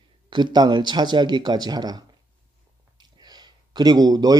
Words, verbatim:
그 땅을 차지하기까지 하라. 그리고 너희